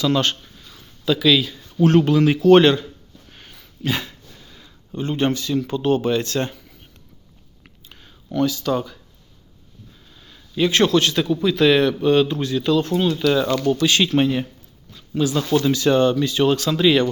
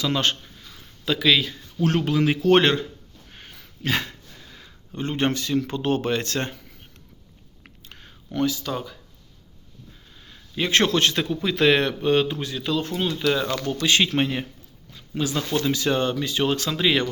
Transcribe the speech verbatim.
Це наш такий улюблений колір. Людям всім подобається. Ось так. Якщо хочете купити, друзі, телефонуйте або пишіть мені. Ми знаходимося в місті Олександрія.